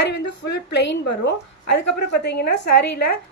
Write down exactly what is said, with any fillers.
saree வந்து full plain வரும். அதுக்கு அப்புறம் பாத்தீங்கன்னா சாரியில